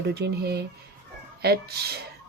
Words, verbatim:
hydrogen है H